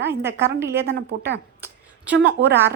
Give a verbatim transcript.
இந்த கரண்டிலே தானே போட்டேன், சும்மா ஒரு அரை